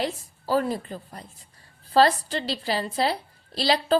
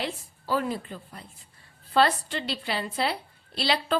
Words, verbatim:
और nucleophiles. First difference है electro